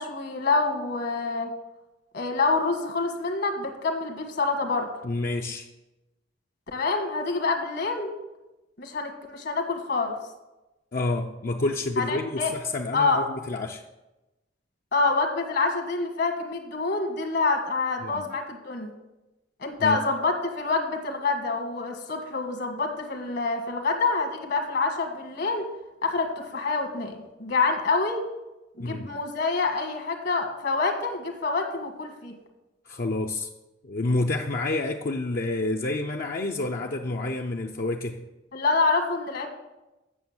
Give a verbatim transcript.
مشوي، لو آه، آه، لو الرز خلص منك بتكمل بيه بسلطة برضه. ماشي. تمام. هتيجي بقى بالليل، مش هنك... مش هناكل خالص. اه، ما اكلش بالليل، هنعمل ايه؟ يستحسن امنع وجبه اه العشاء. اه وجبة العشاء دي اللي فيها كمية دهون، دي اللي هت- هتبوظ مم. معاك الدنيا. انت ماشي. ظبطت في وجبة الغدا والصبح، وظبطت في ال- في الغدا، هتيجي بقى في العشاء بالليل اخرك تفاحية واتنين. جعان قوي، جيب مم. موزاية، اي حاجة فواكه، جيب فواكه وكل فيها. خلاص. المتاح معايا اكل آه، زي ما انا عايز، ولا عدد معين من الفواكه؟ اللي انا اعرفه ان العيب